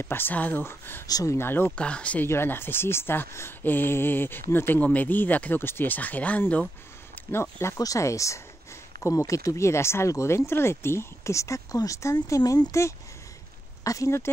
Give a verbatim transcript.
pasado, soy una loca, soy yo la narcisista, eh, no tengo medida, creo que estoy exagerando. No, la cosa es como que tuvieras algo dentro de ti que está constantemente haciéndote